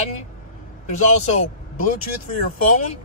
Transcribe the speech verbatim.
There's also Bluetooth for your phone.